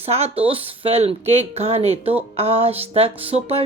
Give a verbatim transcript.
साथ उस फिल्म के गाने तो आज तक सुपर